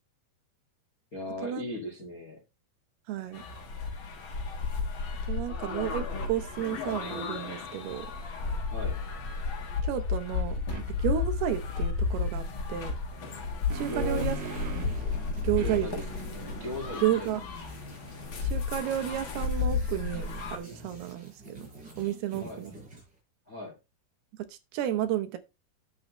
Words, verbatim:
いやー、あとなん、いいですね。はい。あとなんかもう一個おすすめのサウナあるんですけど、はい。京都の餃子湯っていうところがあって、中華料理屋さん、餃子湯です。餃子ですね。餃子、中華料理屋さんの奥にあるサウナなんですけど、お店の奥に。はい。はい。なんかちっちゃい窓みたい。